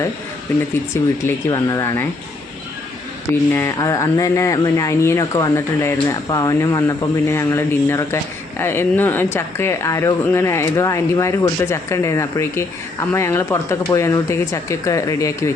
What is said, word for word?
പിന്നെ തിരിച്ച് വീട്ടിലേക്ക് വന്നതാണ്. പിന്നെ അന്ന് തന്നെ പിന്നെ അനിയനൊക്കെ വന്നിട്ടുണ്ടായിരുന്നു. അപ്പോൾ അവനും വന്നപ്പം പിന്നെ ഞങ്ങൾ ഡിന്നറൊക്കെ എന്നും ചക്ക ആരോ ഇങ്ങനെ ഏതോ ആൻറ്റിമാർ കൊടുത്ത ചക്ക ഉണ്ടായിരുന്നു. അപ്പോഴേക്ക് അമ്മ ഞങ്ങൾ പുറത്തൊക്കെ പോയി വന്നപ്പോഴത്തേക്ക് ചക്കയൊക്കെ റെഡിയാക്കി വെച്ചു.